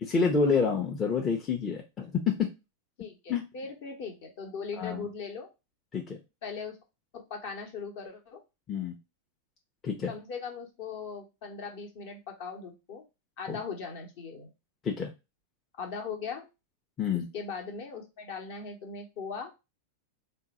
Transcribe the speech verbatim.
इसीलिए दो ले रहा हूँ, ज़रूरत एक ही की है। ठीक है, फिर फिर ठीक है, तो दो लीटर हाँ, दूध ले लो। ठीक है। पहले उसको पकाना शुरू करो। हुँ, ठीक है। कम से कम उसको पंद्रह बीस मिनट पकाओ दूध को, ओ आधा हो जाना चाहिए वो। ठीक है। आधा हो गया, हुँ, उसके बाद में उसमें डालना है तुम्हें खोआ,